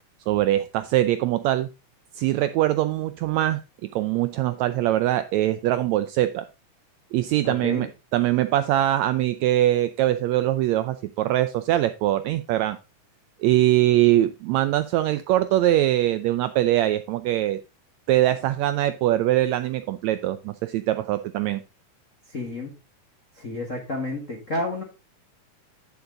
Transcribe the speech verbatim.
sobre esta serie como tal, sí recuerdo mucho más y con mucha nostalgia, la verdad, es Dragon Ball Z. Y sí, Ok. también me, también me pasa a mí que, que a veces veo los videos así por redes sociales, por Instagram, y mandan son el corto de, de una pelea y es como que te da esas ganas de poder ver el anime completo. No sé si te ha pasado a ti también. Sí, sí, exactamente. Cada uno